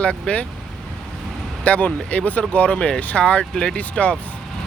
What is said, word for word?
লাগবে তেমন এই বছর গরমে শার্ট, লেডিস টপস